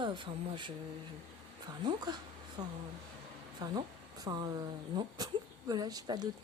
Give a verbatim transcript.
Enfin, moi, je... Enfin, non, quoi. Enfin, enfin non. Enfin, euh, non. Voilà, j'ai pas d'autres